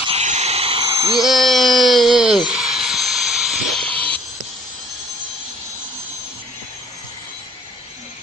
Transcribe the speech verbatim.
Yeay.